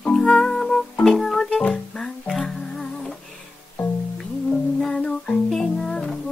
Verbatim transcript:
も笑顔で満開。みんなの笑顔